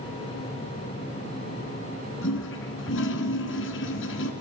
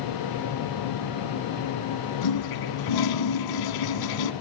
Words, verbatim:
(no speech)